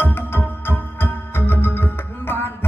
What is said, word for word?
(no speech)